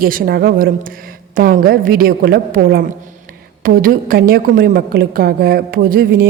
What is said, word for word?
நோட்டிஃபிகேஷனாக வரும். வாங்க வீடியோக்குள்ளே போகலாம். பொது கன்னியாகுமரி மக்களுக்காக பொது விநியோக